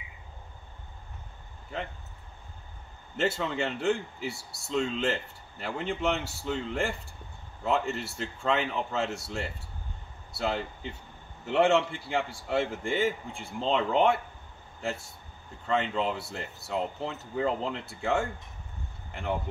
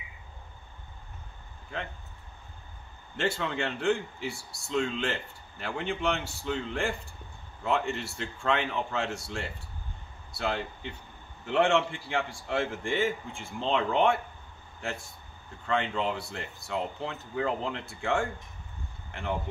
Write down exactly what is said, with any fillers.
Okay. Next one we're going to do is slew left. Now when you're blowing slew left, right, it is the crane operator's left. So if the load I'm picking up is over there, which is my right, that's the crane driver's left. So I'll point to where I want it to go and I'll